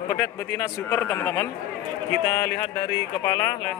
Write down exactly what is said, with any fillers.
Pedet betina super teman-teman. Kita lihat dari kepala,